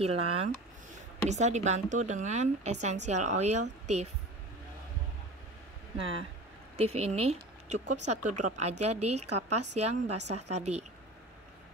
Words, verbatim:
hilang, bisa dibantu dengan essential oil tea. Nah, tea ini cukup satu drop aja di kapas yang basah tadi.